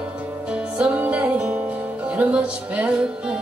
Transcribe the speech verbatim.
someday in a much better place.